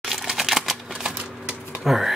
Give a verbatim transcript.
All right.